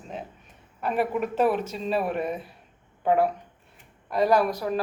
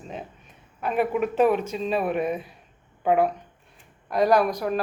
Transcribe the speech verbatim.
அங்கே கொடுத்த ஒரு சின்ன ஒரு படம் அதில் அவங்க சொன்ன